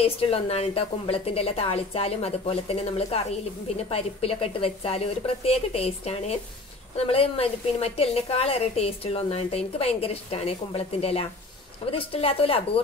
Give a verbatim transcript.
ടേസ്റ്റുള്ള ഒന്നാണ് കേട്ടോ. കുമ്പളത്തിന്റെ ഇല താളിച്ചാലും അതുപോലെ തന്നെ നമ്മൾ കറിയിലും പിന്നെ പരിപ്പിലൊക്കെ ഇട്ട് വെച്ചാലും ഒരു പ്രത്യേക ടേസ്റ്റാണ്. നമ്മള് പിന്നെ മറ്റെല്ലിനേക്കാളേറെ ടേസ്റ്റ് ഉള്ള ഒന്നാണ് കേട്ടോ. എനിക്ക് ഭയങ്കര ഇഷ്ടമാണ് കുമ്പളത്തിന്റെ ഇല. അപ്പൊ ഇത് ഇഷ്ടമില്ലാത്ത പോലെ അപൂർവം